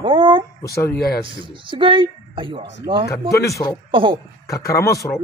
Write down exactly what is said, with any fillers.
O sabu y'a sigi sigai ayiwa ka dɔnni sɔrɔ ka karama sɔrɔ